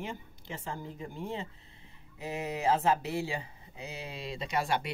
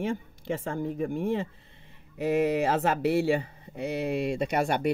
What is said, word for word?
Que essa amiga minha, é, as abelhas, é, daquelas abelhas